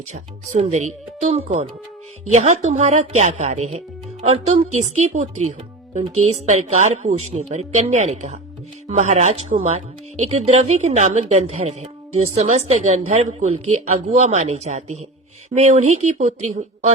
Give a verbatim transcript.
पूछा, सुंदरी तुम कौन हो, यहाँ तुम्हारा क्या कार्य है और तुम किसकी पुत्री हो? उनके इस प्रकार पूछने पर कन्या ने कहा, महाराज कुमार, एक द्रविक नामक गंधर्व है जो समस्त गंधर्व कुल के अगुआ माने जाते हैं। मैं उन्हीं की पुत्री हूँ और